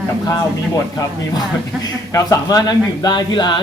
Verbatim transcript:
กับข้าวมีหมดครับมีหมดครับสามารถนั่งดื่มได้ที่ร้าน